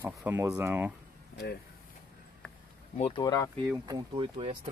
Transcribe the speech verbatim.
Ó, o famosão, ó. É. Motor A P um ponto oito extra.